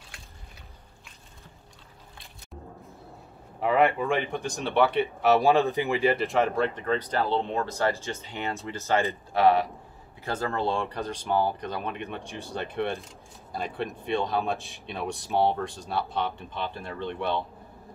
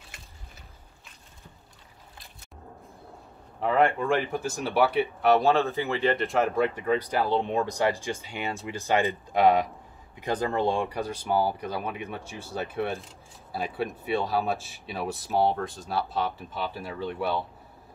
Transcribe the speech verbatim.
All right, we're ready to put this in the bucket. Uh, one other thing we did to try to break the grapes down a little more besides just hands, we decided uh, because they're Merlot, because they're small, because I wanted to get as much juice as I could, and I couldn't feel how much, you know, was small versus not popped and popped in there really well.